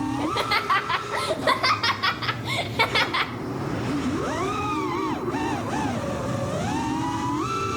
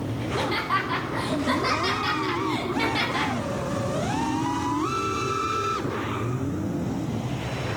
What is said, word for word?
(no speech)